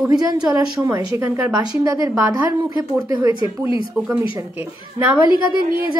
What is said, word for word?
অভিযান চলার সময় সেখানকার বাসিন্দাদের বাধার মুখে পড়তে হয়েছে পুলিশ ও কমিশনকে। নাবালিকাদের নিয়ে